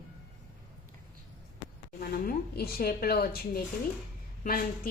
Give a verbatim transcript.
మనము ఈ షేప్లో వచ్చిండేటివి మనం